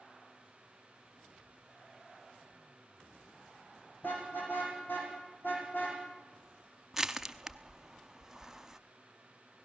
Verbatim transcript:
(no speech)